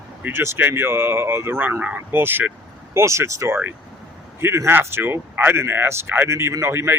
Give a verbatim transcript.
He just gave me a, a, the runaround. Bullshit. Bullshit story. He didn't have to. I didn't ask. I didn't even know he made